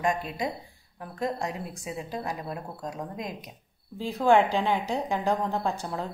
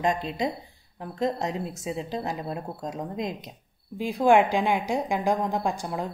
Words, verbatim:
ഉണ്ടാക്കിയിട്ട് നമുക്ക് അതിൽ മിക്സ് ചെയ്തിട്ട് നല്ലപോലെ കുക്കറിലൊന്ന് വേവിക്കാം. ബീഫ് വഴറ്റാനായിട്ട് രണ്ടോ മൂന്നോ പച്ചമുളക്